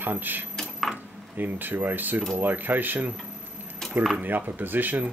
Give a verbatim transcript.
punch into a suitable location, put it in the upper position,